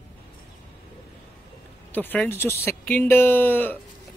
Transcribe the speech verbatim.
तो फ्रेंड्स, जो सेकंड